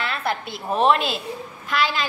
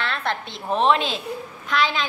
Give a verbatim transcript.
สัตว์ปีกโหนี่ภายใน